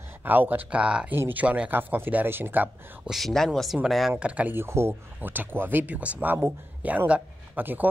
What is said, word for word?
au katika hii michuano ya C A F Confederation Cup, ushindani wa Simba na Yanga katika ligi kuu utakuwa vipi, kwa sababu Yanga wakikosa